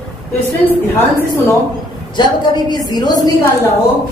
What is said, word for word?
तो स्टूडेंट्स ध्यान से सुनो, जब कभी भी जीरोस निकालना हो